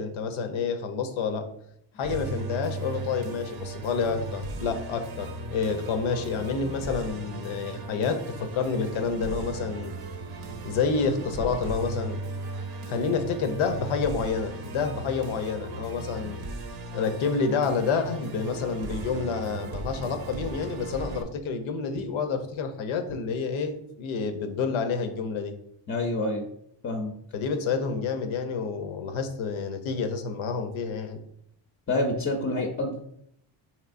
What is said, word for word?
انت مثلا ايه خلصت ولا لا؟ حاجه ما فهمتهاش اقول له طيب ماشي بسطها لي اكتر، لا اكتر إيه طب ماشي اعمل لي مثلا حاجات تفكرني بالكلام ده، اللي هو مثلا زي اختصارات، اللي هو مثلا خليني افتكر ده بحاجه معينه، ده بحاجه معينه، اللي هو مثلا ركب لي ده على ده مثلا بجمله مالهاش علاقه بيهم يعني، بس انا اقدر افتكر الجمله دي واقدر افتكر الحاجات اللي هي ايه بتدل عليها الجمله دي. ايوه ايوه فاهم. فدي بتساعدهم جامد يعني، ولاحظت نتيجه اساسا معاهم فيها يعني. لا هي بتسهل كل حاجه.